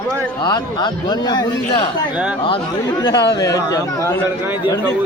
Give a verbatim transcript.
હાથ હાથ ભણ્યા ભૂલી જા હાથ ભૂલી જા હવે